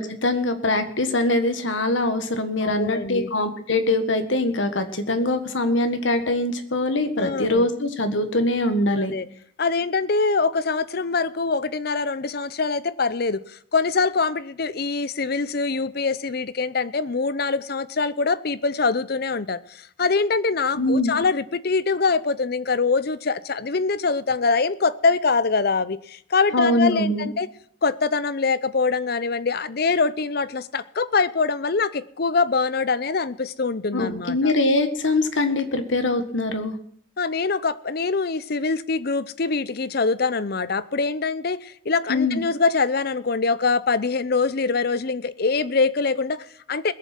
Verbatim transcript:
ఖచ్చితంగా ప్రాక్టీస్ అనేది చాలా అవసరం. మీరన్నట్టు ఈ అవునండి. కాంపిటేటివ్‌గా అయితే ఇంకా ఖచ్చితంగా ఒక సమయాన్ని కేటాయించుకోవాలి. ఆ! ప్రతిరోజు చదువుతూనే ఉండాలి. అదే. అదేంటంటే ఒక సంవత్సరం వరకు ఒకటిన్నర, రెండు సంవత్సరాలయితే పర్లేదు. కొన్నిసార్లు కాంపిటీటివ్ ఈ సివిల్స్, యూపీఎస్‌సి వీటికేంటంటే మూడు, నాలుగు సంవత్సరాలు కూడా పీపుల్ చదువుతూనే ఉంటారు. అదేంటంటే నాకు హ్మ్. చాలా రిపిటీటివ్‌గా అయిపోతుంది. ఇంకా రోజు చ చదివిందే చదువుతాం గదా! ఏం కొత్తవి కాదు గదా అవి. కాబట్టి దానివల్ల అవునవును. ఏంటంటే కొత్తదనం లేకపోవడం గానివ్వండి, అదే రొటీన్‌లో అట్లా స్టకప్ అయిపోవడం వల్ల నాకెక్కువగా బర్న్‌ఔట్ అనేది అనిపిస్తూ ఓకే. ఉంటుందనమాట. మీరు ఏ ఎగ్జామ్స్‌కండి ప్రిపేర్ అవుతున్నారు? ఆ! నేనొక నేను ఈ సివిల్స్‌కి, గ్రూప్స్‌కి వీటికి చదువుతాననమాట. అప్పుడేంటంటే, ఇలా హ్మ్. కంటిన్యూయస్‌గా చదివాననుకోండి, ఒక పదిహేను రోజులు, ఇరవై రోజులు ఇంకా ఏ బ్రేక్ లేకుండా అంటే